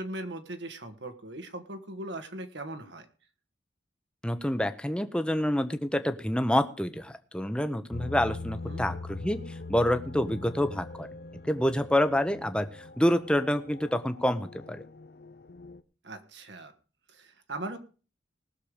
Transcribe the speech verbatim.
প্রজন্মের মধ্যে যে সম্পর্ক, এই সম্পর্কগুলো আসলে কেমন হয়? নতুন ব্যাখ্যা নিয়ে প্রজন্মের মধ্যে কিন্তু একটা ভিন্ন মত তৈরি হয়। তরুণরা নতুনভাবে আলোচনা হুম। করতে আগ্রহী, বড়রা কিন্তু অভিজ্ঞতাও ভাগ করেন। এতে বোঝাপড়া বাড়ে, আবার দূরত্বটাও কিন্তু তখন কম হতে পারে। আচ্ছা। আমারও